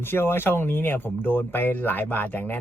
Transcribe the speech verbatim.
เชื่อว่าช่องนี้เนี่ยผมโดนไปหลายบาทอย่างแน่